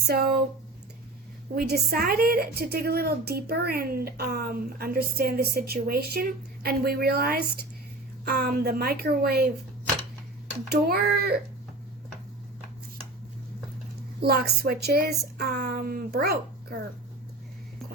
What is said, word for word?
So we decided to dig a little deeper and um, understand the situation, and we realized um, the microwave door lock switches um, broke or